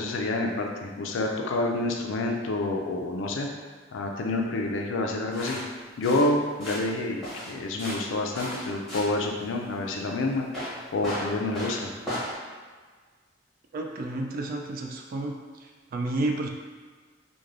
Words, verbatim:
Eso sería de mi parte. ¿Usted ha tocado algún instrumento o no sé, ha tenido el privilegio de hacer algo así? Yo ya le dije que eso me gustó bastante, yo puedo ver su opinión, a ver si es la misma o no me gusta. Bueno, pues muy interesante el saxofón. A mí, pues,